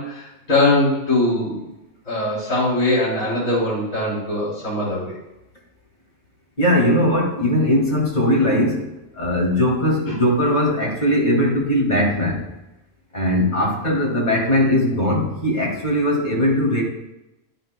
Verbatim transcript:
turn to uh, some way and another one turn to some other way. Yeah, you know what? Even in some storylines, uh, Joker's, Joker was actually able to kill Batman. And after the, the Batman is gone, he actually was able to